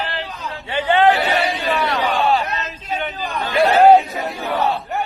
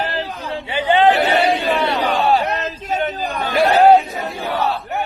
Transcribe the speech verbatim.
జై జై